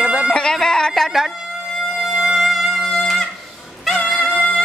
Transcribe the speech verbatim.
Bye bye bye.